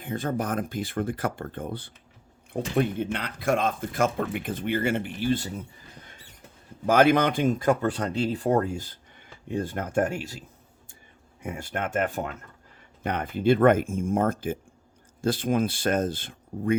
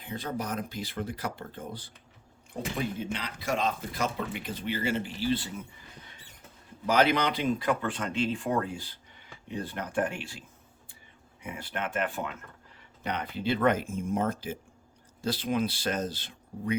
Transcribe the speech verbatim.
Here's our bottom piece where the coupler goes. Hopefully you did not cut off the coupler, because we are going to be using body mounting couplers on D D forties is not that easy. And it's not that fun. Now, if you did right and you marked it, this one says rear.